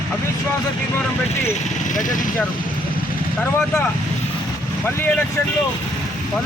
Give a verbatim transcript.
అవిశ్వాస తీర్మానం పెట్టి గద్దెదించారు. తర్వాత మళ్ళీ ఎలక్షన్లో